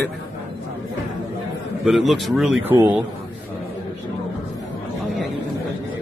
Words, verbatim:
but it looks really cool.